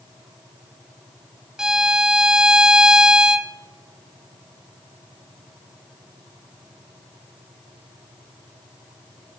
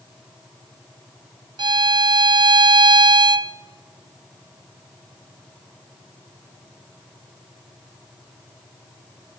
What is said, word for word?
(no speech)